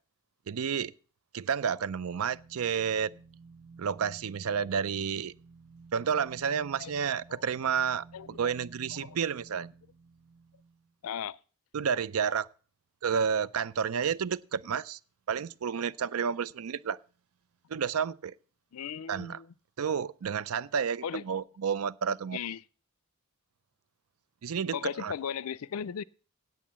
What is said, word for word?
Jadi kita nggak akan nemu macet, lokasi misalnya dari contoh lah misalnya masnya keterima pegawai negeri sipil misalnya. Ah, Itu dari jarak ke kantornya ya itu deket mas. Paling sepuluh menit sampai lima belas menit lah. Itu udah sampai sana. hmm. Itu dengan santai ya Oh, kita di, bawa, bawa motor atau mobil. hmm. Di sini Oh, deket berarti mas. pegawai negeri sipil itu